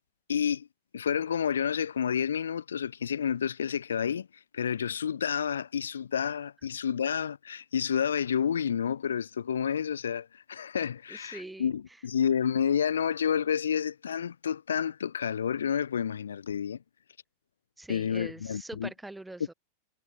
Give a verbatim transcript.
Y fueron como, yo no sé, como diez minutos o quince minutos que él se quedó ahí, pero yo sudaba y sudaba y sudaba y sudaba y yo, uy, no, pero esto cómo es, o sea, Sí, si de medianoche o algo así hace tanto, tanto calor, yo no me puedo imaginar de día. sí, Eh, es súper caluroso.